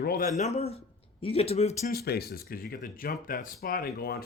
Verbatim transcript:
Roll that number, you get to move two spaces because you get to jump that spot and go on